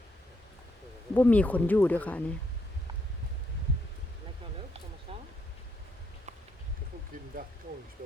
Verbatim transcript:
บ่มีคนอยู่เด้อค่ะนี่